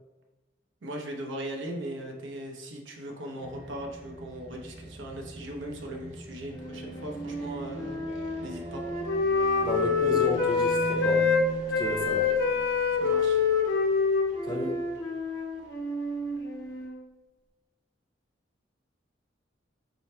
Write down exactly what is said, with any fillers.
Moi, je vais devoir y aller, mais euh, t'es- si tu veux qu'on en reparle, tu veux qu'on rediscute sur un autre sujet ou même sur le même sujet une prochaine fois, franchement, euh, n'hésite pas. Bah, avec plaisir, on te dit, c'était pas. Je te laisse alors. Ça marche. Salut.